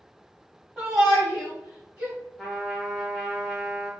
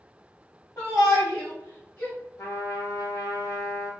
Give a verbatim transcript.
Who are you?